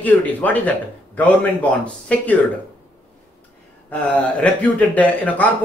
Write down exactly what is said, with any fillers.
securities. What is that? Government bonds, secured, uh, reputed, uh, you know, corporate